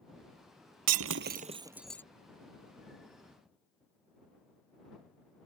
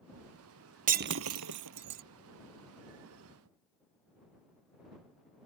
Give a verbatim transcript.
(no speech)